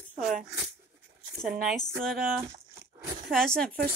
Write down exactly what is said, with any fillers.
for it's a nice little present for